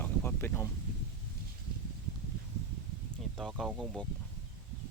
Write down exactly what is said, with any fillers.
เพราะเป็นหอมนี่ต่อเก่าของบก